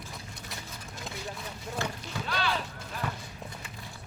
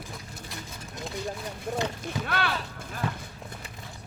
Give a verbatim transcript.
Okay lang yan bro.